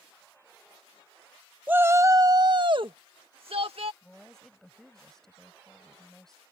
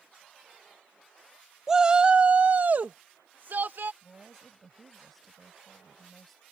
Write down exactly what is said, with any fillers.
Woo! So fit! Whereas it behooves us to go forward most